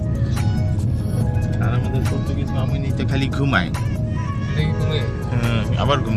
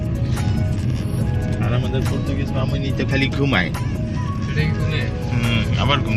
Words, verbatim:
আর আমাদের পর্তুগিজ মামুনি তো খালি ঘুমায়, আবার ঘুম